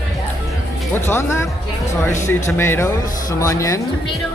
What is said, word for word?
What's on that? So I see tomatoes, some onion. Tomato